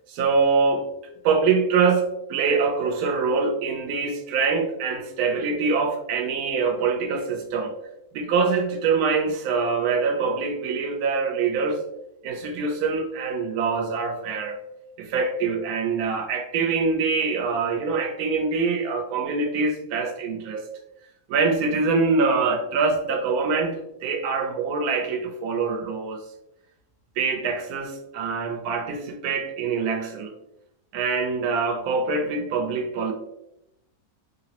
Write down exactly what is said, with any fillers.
So, public trust play a crucial role in the strength and stability of any uh, political system because it determines uh, whether public believe their leaders, institution, and laws are fair, effective, and uh, active in the uh, you know acting in the uh, community's best interest. When citizens uh, trust the government, they are more likely to follow laws, pay taxes, and participate in election and uh, cooperate with public policy.